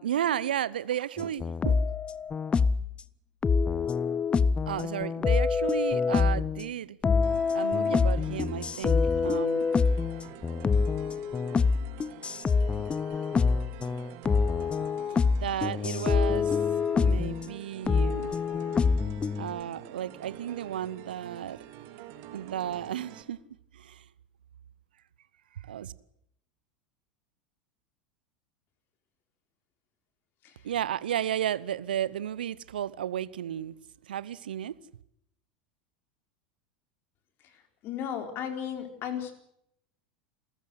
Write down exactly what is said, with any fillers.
Yeah, yeah, they, they actually. Uh, sorry, they actually uh, did a movie about him, I think. Um, that it was maybe uh, like I think the one that that. I was, yeah, uh, yeah, yeah, yeah. The, the the movie it's called Awakenings. Have you seen it? No, I mean, I'm